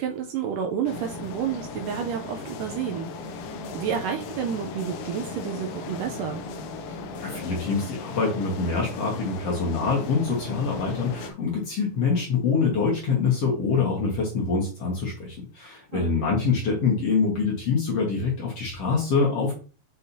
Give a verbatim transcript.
Englischkenntnissen oder ohne festen Wohnsitz, die werden ja auch oft übersehen. Wie erreichen denn mobile Dienste diese Gruppen besser? Viele Teams, die arbeiten mit mehrsprachigem Personal und Sozialarbeitern, um gezielt Menschen ohne Deutschkenntnisse oder auch einen festen Wohnsitz anzusprechen. In manchen Städten gehen mobile Teams sogar direkt auf die Straße, auf